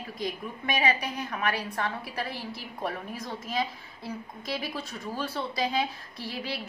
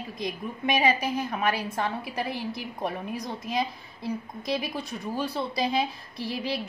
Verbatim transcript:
क्योंकि एक ग्रुप में रहते हैं, हमारे इंसानों की तरह इनकी भी कॉलोनीज होती हैं, इनके भी कुछ रूल्स होते हैं कि ये भी एक